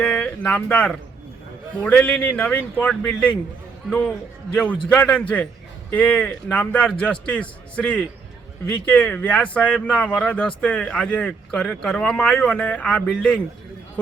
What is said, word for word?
નામદાર બોડેલીની નવીન કોર્ટ બિલ્ડિંગનું જે ઉદ્ઘાટન છે એ નામદાર જસ્ટિસ શ્રી વી કે વ્યાસ સાહેબના વરદ હસ્તે આજે કરવામાં આવ્યું અને આ બિલ્ડિંગ